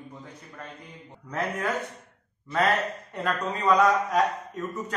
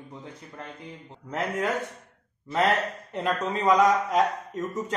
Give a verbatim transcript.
बहुत अच्छी पढ़ाई थी। मैं नीरज, मैं एनाटॉमी वाला यूट्यूब